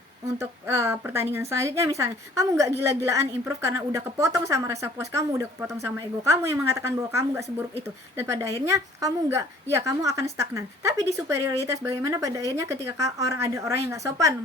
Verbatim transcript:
untuk uh, pertandingan selanjutnya. Misalnya kamu nggak gila-gilaan improve karena udah kepotong sama rasa puas kamu, udah kepotong sama ego kamu yang mengatakan bahwa kamu nggak seburuk itu, dan pada akhirnya kamu nggak, ya kamu akan stagnan. Tapi di superioritas, bagaimana pada akhirnya ketika orang ada orang yang nggak sopan